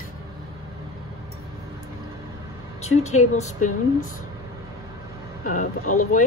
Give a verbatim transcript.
two tablespoons of olive oil,